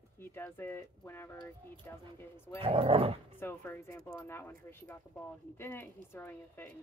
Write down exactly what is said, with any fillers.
he does it whenever he doesn't get his way. So, for example, on that one, Hershey got the ball, he didn't. He's throwing a fit and